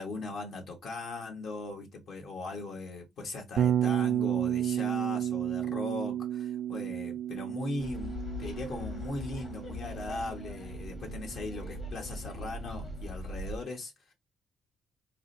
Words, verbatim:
alguna banda tocando, ¿viste? Puede- o algo de, puede ser hasta de tango, o de jazz, o de rock, eh, pero muy, te diría como muy lindo, muy agradable. Después tenés ahí lo que es Plaza Serrano y alrededores